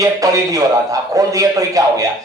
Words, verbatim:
Check पड़ी थी हो रहा था, खोल दिए तो क्या हो गया।